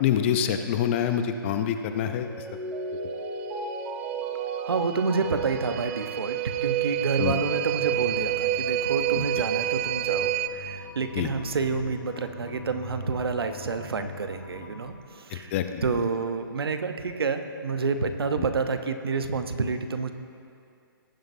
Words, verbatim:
नहीं, मुझे सेटल होना है, मुझे काम भी करना है, ऐसा कुछ नहीं। हाँ, वो तो मुझे पता ही था बाय डिफ़ॉल्ट क्योंकि घर हुँ, वालों ने तो मुझे बोल दिया था कि देखो तुम्हें जाना है तो तुम जाओ, लेकिन जी, हमसे ये उम्मीद मत रखना कि तम हम तुम्हारा लाइफ़स्टाइल फंड करेंगे, यू नो? एग्ज़ैक्टली। तो मैंने कहा ठीक है, मुझे इतना तो पता था कि इतनी रिस्पॉन्सिबिलिटी तो मुझ